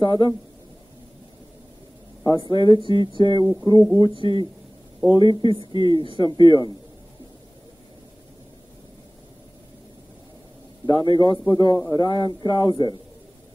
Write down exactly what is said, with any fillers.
sada. A sledeći će u krug ući olimpijski šampion. Dame i gospodo, Ryan Krauser.